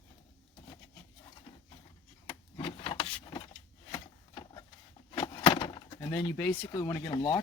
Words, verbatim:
And then you basically want to get them locked